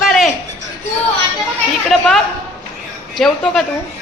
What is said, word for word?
रे इकडं बघ जेवतो का तू?